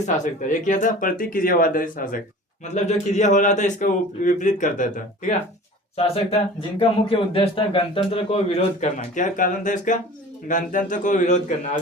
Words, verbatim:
शासक था। ये क्या था? प्रतिक्रियावादी शासक, मतलब जो क्रिया हो रहा था इसका विपरीत करता था, ठीक है, शासक था। जिनका मुख्य उद्देश्य था गणतंत्र को विरोध करना। क्या कारण था इसका? गणतंत्र को विरोध करना।